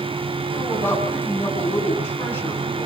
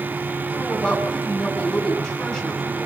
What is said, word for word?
How about picking up a little treasure?